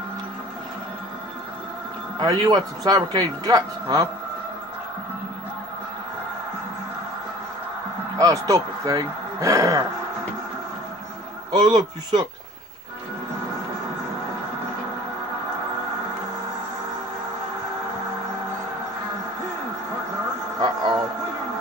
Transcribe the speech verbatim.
Oh, you want some fabricated guts, huh? Oh, stupid thing. Oh, look, you suck. Uh-oh.